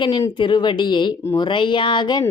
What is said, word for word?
திருவடியை முறையாக